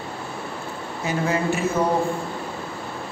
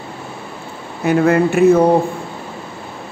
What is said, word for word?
Inventory of